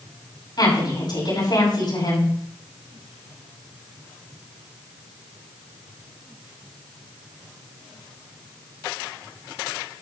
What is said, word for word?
Anthony had taken a fancy to him.